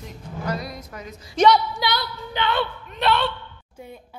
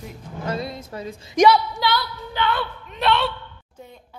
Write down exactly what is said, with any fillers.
Are there any spiders? Yup! No! No! No! They